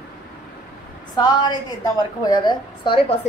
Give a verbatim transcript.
सारे ते इदां वर्क होया दा सारे पासे